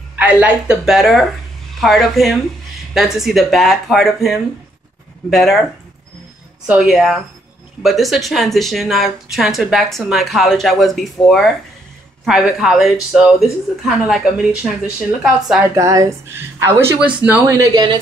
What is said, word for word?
I like the better part of him than to see the bad part of him better. So yeah, but this is a transition. I've transferred back to my college I was before, private college. So this is a kind of like a mini transition. Look outside, guys. I wish it was snowing again. It's